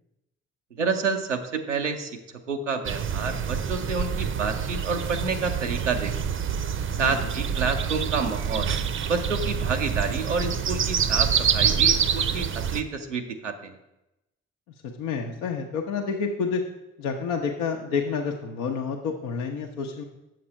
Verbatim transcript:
दरअसल सबसे पहले शिक्षकों का व्यवहार, बच्चों से उनकी बातचीत और पढ़ने का तरीका देखें। साथ ही क्लासरूम का माहौल, बच्चों की भागीदारी और स्कूल की साफ सफाई भी स्कूल की असली तस्वीर दिखाते हैं। सच में ऐसा है? तो अगर ना देखिए खुद जाकर ना देखा देखना अगर संभव ना हो तो ऑनलाइन या सोशल